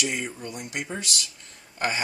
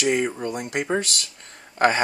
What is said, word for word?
J rolling papers. I have